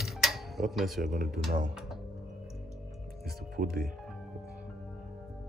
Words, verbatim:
What next we are going to do now is to put the